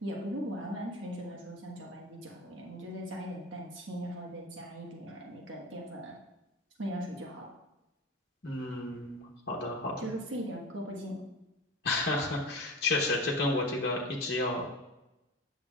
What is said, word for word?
也不用完完全全的说像搅拌机搅和一样，你就再加一点蛋清，然后再加一点那个淀粉、葱姜水就好了，嗯，好的好的。就是费点儿胳膊劲。确实，这跟我这个一直要